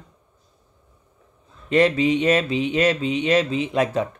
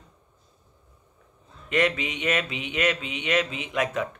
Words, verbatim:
A, B, A, B, A, B, A, B, like that.